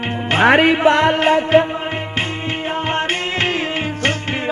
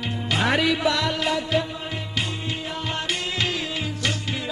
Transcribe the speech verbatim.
हरि बालक